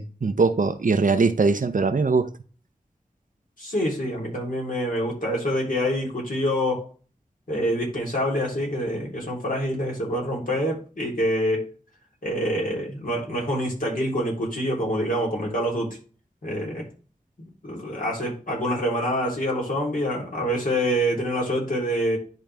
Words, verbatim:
un poco irrealista, dicen, pero a mí me gusta. Sí, sí, a mí también me, me gusta eso de que hay cuchillos eh, dispensables así, que, que son frágiles, que se pueden romper y que eh, no, no es un insta-kill con el cuchillo como digamos, como el Call of Duty. Eh, hace algunas rebanadas así a los zombies, a, a veces tienen la suerte de